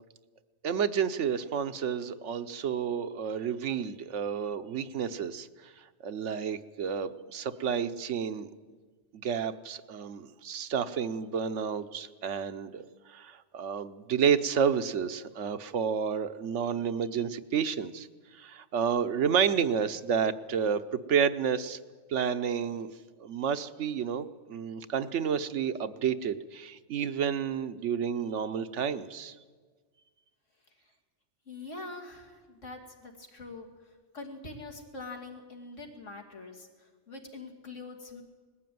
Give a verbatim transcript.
Emergency responses also uh, revealed uh, weaknesses uh, like uh, supply chain gaps, um, staffing burnouts, and uh, delayed services uh, for non emergency patients, uh, reminding us that uh, preparedness planning must be, you know, mm, continuously updated even during normal times. Yeah, that's that's true. Continuous planning indeed matters, which includes